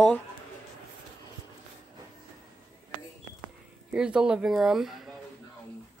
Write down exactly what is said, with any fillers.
Here's the living room.